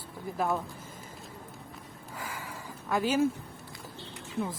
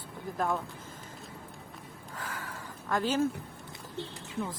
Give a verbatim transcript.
розповідала. А він, ну,